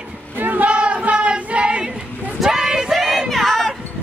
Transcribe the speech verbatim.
You love my name, chasing out.